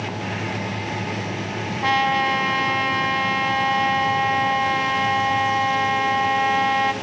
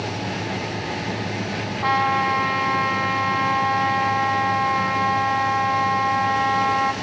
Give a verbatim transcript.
(no speech)